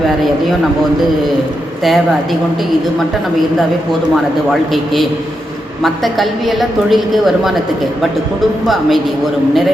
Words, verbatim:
வேறு எதையும் நம்ம வந்து தேவை அதிகம்ட்டு இது மட்டும் நம்ம இருந்தாவே போதுமானது வாழ்க்கைக்கு. மற்ற கல்வியெல்லாம் தொழிலுக்கு வருமானத்துக்கு, பட் குடும்ப அமைதி ஒரு நிறை